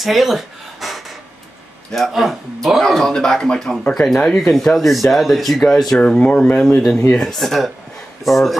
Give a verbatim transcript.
Exhale it. Yeah, oh, now it's on the back of my tongue. Okay, now you can tell your dad that you guys are more manly than he is. Or